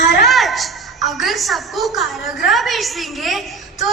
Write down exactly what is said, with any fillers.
महाराज, अगर सबको कारागृह भेज देंगे तो